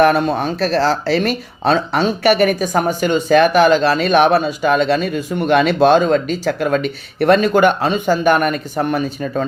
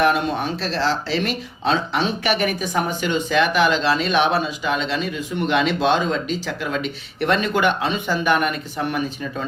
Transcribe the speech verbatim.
సమాధానము అంక ఏమి అంకగణిత సమస్యలు శాతాలు కానీ లాభ నష్టాలు కానీ రుసుము కానీ బారు వడ్డీ చక్రవడ్డీ ఇవన్నీ కూడా అనుసంధానానికి సంబంధించినటువంటి